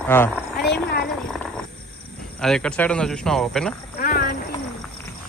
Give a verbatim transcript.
అది ఎక్కడ సైడ్ ఉందో చూసినావు ఓపెన్